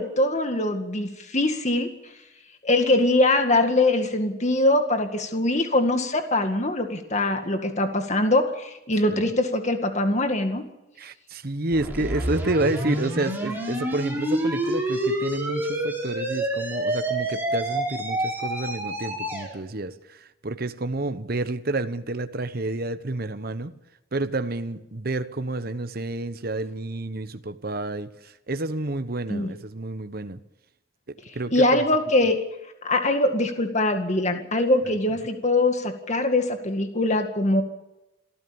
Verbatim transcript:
todo lo difícil, él quería darle el sentido para que su hijo no sepa, ¿no? Lo que está, lo que está pasando, y lo triste fue que el papá muere, ¿no? Sí, es que eso te iba a decir, o sea, es- es- eso, por ejemplo, esa película creo que tiene muchos factores y es como, o sea, como que te hace sentir muchas cosas al mismo tiempo, como tú decías, porque es como ver literalmente la tragedia de primera mano, pero también ver como esa inocencia del niño y su papá, y esa es muy buena, esa es muy, muy buena. Eh, Creo que Y por eso algo también. que, a- algo, disculpa, Dylan, algo que yo Tranquila. así puedo sacar de esa película como